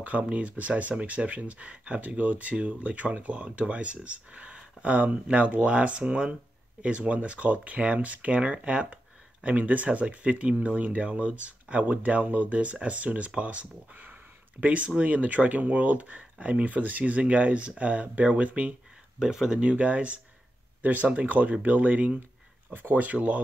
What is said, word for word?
companies, besides some exceptions, have to go to electronic log devices. Um, now the last one is one that's called Cam Scanner app. I mean, this has like fifty million downloads. I would download this as soon as possible. Basically, in the trucking world, I mean, for the seasoned guys, uh, bear with me. But for the new guys, there's something called your bill rating. Of course, your log